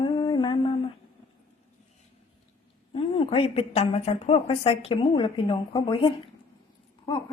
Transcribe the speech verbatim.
เอ้ยมามามาอืมค่อยไปตำมาจันพวกค่อยใส่เข็มหมูแล้วพี่น้องค่อยบ่เห็นพวก